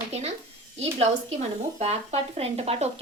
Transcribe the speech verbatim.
ఓకేనా. ఈ బ్లౌజ్కి మనము బ్యాక్ పార్ట్ ఫ్రంట్ పార్ట్